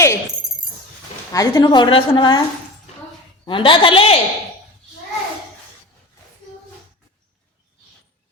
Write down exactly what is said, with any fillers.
आदित्य నువ్వు పౌడర్ రాసుకున్నావా? ఉందా తల్లి?